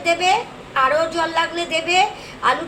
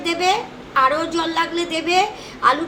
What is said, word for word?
দেবে, আরও জল লাগলে দেবে। আলু